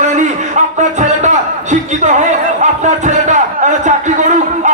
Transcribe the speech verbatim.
আপনার ছেলেটা শিক্ষিত হোক, আপনার ছেলেটা চাকরি করুক।